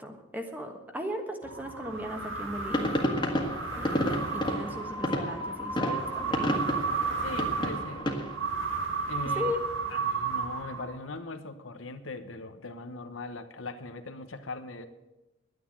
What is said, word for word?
Exacto. Eso, hay hartas personas colombianas aquí en Bolivia que, que tienen sus restaurantes y eso está bien. Sí, parece. Eh, sí. No, me parece un almuerzo corriente de lo, de lo más normal, la, la que le meten mucha carne.